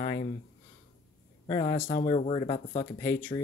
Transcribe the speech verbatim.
time. Remember last time we were worried about the fucking Patriots?